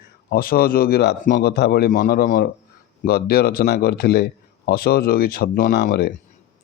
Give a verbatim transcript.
ଅସହଯୋଗୀର ଆତ୍ମକଥା ଭଳି ମନୋରମ ଗଦ୍ୟ ରଚନା କରିଥିଲେ ଅସହଯୋଗୀ ଛଦ୍ମ ନାମରେ।